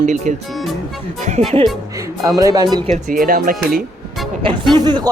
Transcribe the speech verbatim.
bundle খেলছি আমরাই bundle খেলছি এটা আমরা খেলি